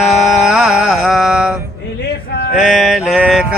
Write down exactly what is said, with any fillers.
אליך